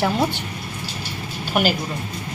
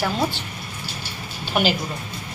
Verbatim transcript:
চামচ ধনে গুঁড়ো।